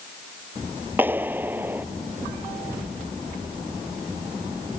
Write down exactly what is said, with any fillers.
(no speech)